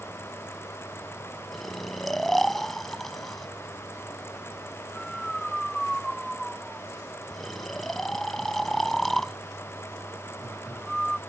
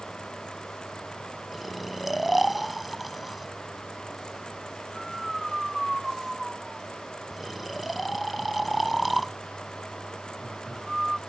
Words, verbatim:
(no speech)